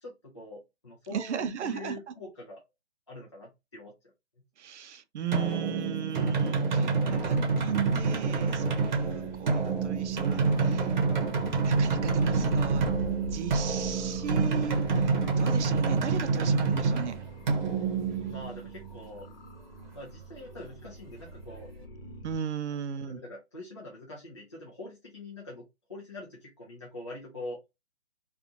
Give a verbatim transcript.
ちょっとこう、その、そういう効果があるのかなって思っちゃうんですね。うーん、なんかね、そういうこういうのと一緒に、なかなかでもその、実施どうでしょうね、誰が取り締まるんでしょうね。まあ、でも結構、まあ、実際やったら難しいんで、なんかこうーう、ん。だから取り締まるのは難しいんで、一応でも法律的になんか、ど法律になると結構みんなこう割とこう